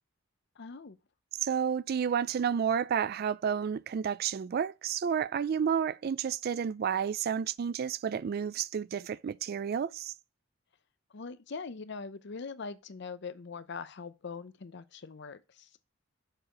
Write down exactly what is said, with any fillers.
Oh. So, do you want to know more about how bone conduction works, or are you more interested in why sound changes when it moves through different materials? Well, yeah, you know, I would really like to know a bit more about how bone conduction works.